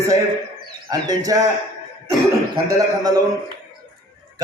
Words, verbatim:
साहेब आणि त्यांच्या खांद्याला खांदा लावून